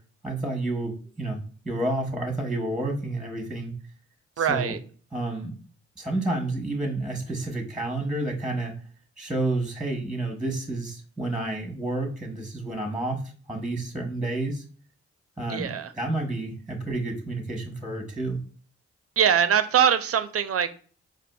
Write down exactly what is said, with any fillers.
I thought you were, you know, you were off, or I thought you were working and everything. Right. So, um, sometimes even a specific calendar that kind of shows, hey, you know, this is when I work and this is when I'm off on these certain days. Um, Yeah. that might be a pretty good communication for her too. Yeah, and I've thought of something like